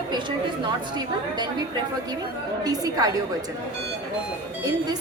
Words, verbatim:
Patient is not stable, then we prefer giving T C cardioversion. In this